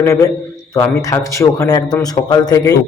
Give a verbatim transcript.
নেবে। তো আমি থাকছি ওখানে একদম সকাল থেকেই।